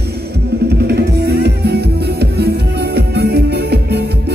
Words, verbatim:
(no speech)